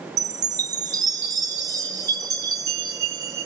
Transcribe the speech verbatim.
(no speech)